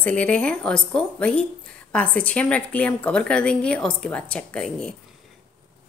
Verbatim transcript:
से ले रहे हैं और इसको वही पाँच से छः मिनट के लिए हम कवर कर देंगे और उसके बाद चेक करेंगे।